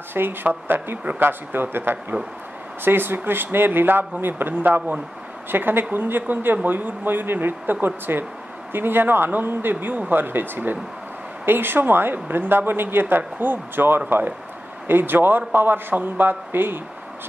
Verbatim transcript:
সেই সত্তাটি প্রকাশিত হতে থাকলো। সেই শ্রীকৃষ্ণের লীলাভূমি বৃন্দাবন, সেখানে কুঞ্জে কুঞ্জে ময়ূর ময়ূরী নৃত্য করছেন, তিনি যেন আনন্দে বিহ্বল হয়েছিলেন। এই সময় বৃন্দাবনে গিয়ে তার খুব জ্বর হয়। এই জ্বর পাওয়ার সংবাদ পেয়েই